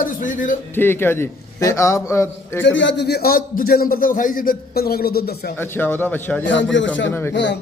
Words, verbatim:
ਦੀ ਸੂਈ ਵੀਰ। ਠੀਕ ਹੈ ਜੀ। ਤੇ ਆਪ ਜਿਹੜੀ ਅੱਜ ਦੀ ਆ ਦੂਜੇ ਨੰਬਰ ਤੇ ਵਿਖਾਈ ਜਿਹਦੇ ਪੰਦਰਾਂ ਕਿਲੋ ਦੁੱਧ ਦੱਸਿਆ। ਅੱਛਾ ਉਹਦਾ ਵੱਛਾ ਜੀ ਆਪ ਸਮਝਣਾ ਵੇਖਣਾ।